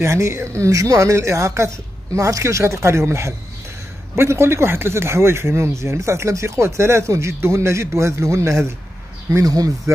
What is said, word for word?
يعني مجموعه من الاعاقات ما عرفتش كيفاش غتلقى لهم الحل. بغيت نقول لك واحد ثلاثه الحوايج فهميهم مزيان. بطاعه الامس يقول ثلاث جدهن جد وهزلهن هزل منهم